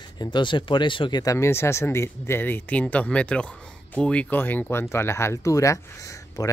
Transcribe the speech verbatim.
Entonces por eso que también se hacen de distintos metros cúbicos en cuanto a las alturas.